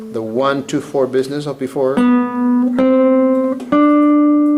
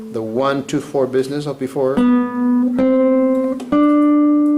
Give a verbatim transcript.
the one, two, four business of before.